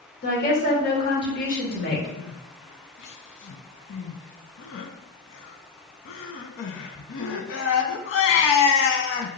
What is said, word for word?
So I guess I have no contribution to make.